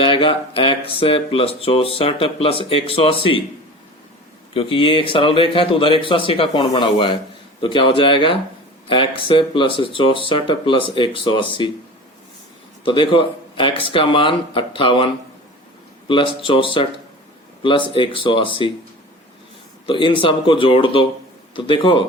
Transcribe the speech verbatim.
जाएगा x plus चौसठ plus एक सौ अस्सी, क्योंकि ये एक सरल रेखा है तो उधर एक सौ अस्सी का कोण बना हुआ है, तो क्या हो जाएगा x प्लस चौसठ प्लस एक सौ अस्सी। तो देखो x का मान अट्ठावन प्लस चौसठ प्लस एक सौ अस्सी, तो इन सब को जोड़ दो। तो देखो